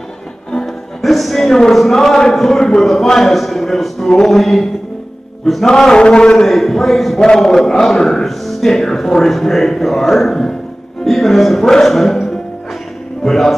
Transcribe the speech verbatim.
This senior was not included with the finest in middle school. He was not awarded a plays well with others sticker for his grade card, even as a freshman. But